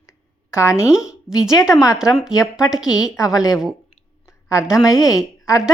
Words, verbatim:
కానీ విజేత మాత్రం ఎప్పటికీ అవ్వలేవు. అర్థమయ్యే అర్థం